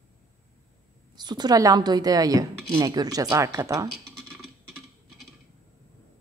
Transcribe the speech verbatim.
Sutura Lambdoidea'yı yine göreceğiz arkada.